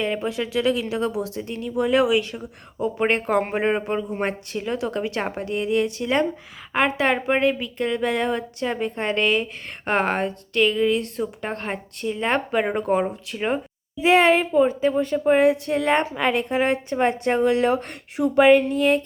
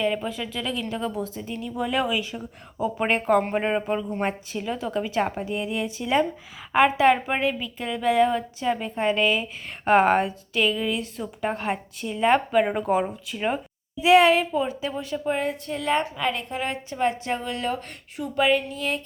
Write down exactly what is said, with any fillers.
চেয়ারে বসার জন্য, কিন্তু ওকে বসতে দিইনি বলে ওই ওপরে কম্বলের ওপর ঘুমাচ্ছিল, তো ওকে আমি চাপা দিয়ে দিয়েছিলাম। আর তারপরে বিকেলবেলা হচ্ছে আমি এখানে টেংরির স্যুপটা খাচ্ছিলাম, মানে ওটা গরম ছিল। যে আমি পড়তে বসে পড়েছিলাম, আর এখানে হচ্ছে বাচ্চাগুলো সুপারি নিয়ে